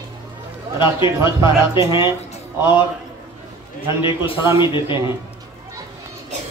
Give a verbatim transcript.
राष्ट्रीय ध्वज फहराते हैं और झंडे को सलामी देते हैं।